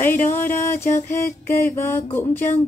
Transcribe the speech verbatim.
Ai đó đã chắc hết cây và cũng chẳng